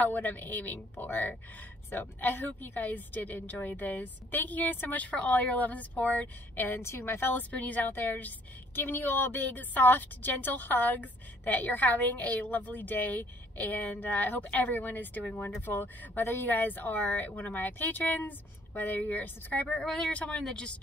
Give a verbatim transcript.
not what I'm aiming for. So I hope you guys did enjoy this. Thank you guys so much for all your love and support, and to my fellow spoonies out there, just giving you all big, soft, gentle hugs, that you're having a lovely day, and uh, I hope everyone is doing wonderful. Whether you guys are one of my patrons, whether you're a subscriber, or whether you're someone that just